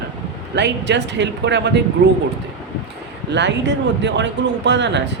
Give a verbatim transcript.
Light just help করে আমাদের grow করতে। লাইটের মধ্যে অনেকগুলো উপাদান আছে,